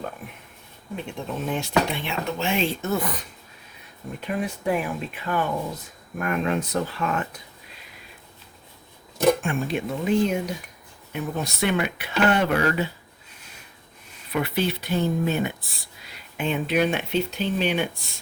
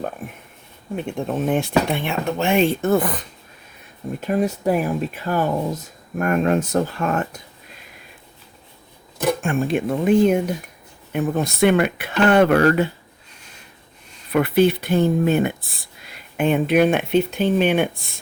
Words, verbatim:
Let me get that little nasty thing out of the way. Ugh. Let me turn this down because mine runs so hot. I'm going to get the lid and we're going to simmer it covered for fifteen minutes. And during that fifteen minutes,